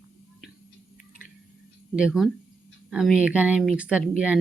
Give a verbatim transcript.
দেখুন আমি এখানে মিক্সার গ্রাইন্ডার